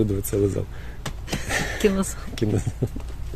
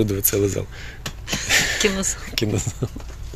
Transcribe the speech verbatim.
Целый зал. Кинозал. Кинозал.